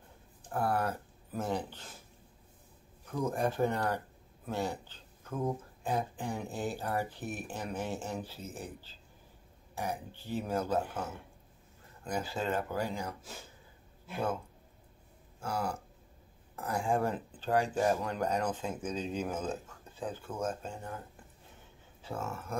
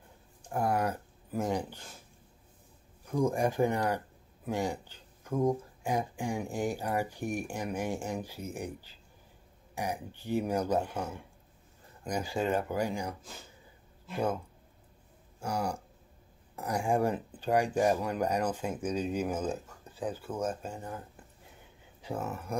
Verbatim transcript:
uh, match. Cool F N R match. Cool F N A R T M A N C H at gmail dot com. I'm going to set it up right now. So, uh, I haven't tried that one, but I don't think there's a Gmail that says Cool F N R. So,